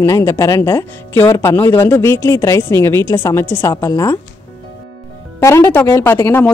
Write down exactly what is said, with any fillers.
இந்த பிரண்டை கியூர் பண்ணும். இது வந்து வீக்லி த்ரைஸ் நீங்கள் வீட்டில் சமைச்சு சாப்பிட்லாம். பிரண்டை தொகையில் பார்த்தீங்கன்னா